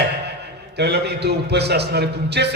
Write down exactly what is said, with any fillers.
त्यावेळेला इथं उपस्थित असणारे तुमचे